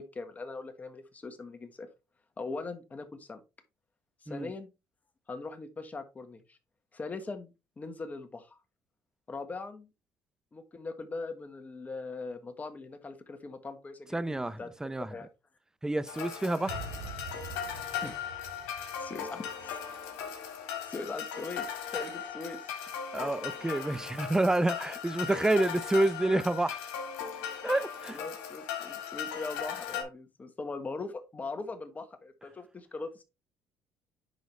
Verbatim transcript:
كامل. انا اقول لك هنعمل ايه في السويس لما نيجي نسافر. اولا هناكل سمك، ثانيا هنروح نتمشى على الكورنيش، ثالثا ننزل البحر، رابعا ممكن ناكل بقى من المطاعم اللي هناك. على فكره في مطاعم كويسه جدا. ثانيه واحده ثانيه واحده هي السويس فيها بحر؟ السويس على السويس السويس اه اوكي ماشي. انا مش متخيل ان السويس دي ليها بحر. السويس فيها بحر يعني، السويس طبعا معروفه معروفه بالبحر. انت شفتش قناه